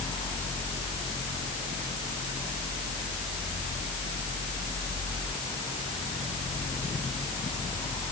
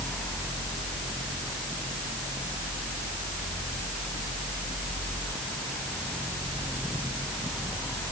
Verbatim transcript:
(no speech)